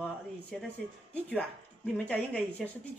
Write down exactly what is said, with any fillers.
呃一些那些地区啊，你们家应该以前是地区。